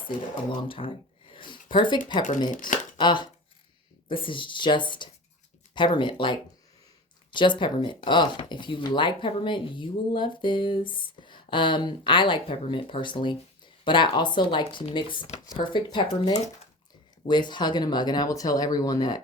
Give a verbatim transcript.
a long time. Perfect Peppermint. Ah, uh, this is just peppermint, like just peppermint. Oh, if you like peppermint, you will love this. Um, I like peppermint personally, but I also like to mix Perfect Peppermint with Huggin' a Mug, and I will tell everyone that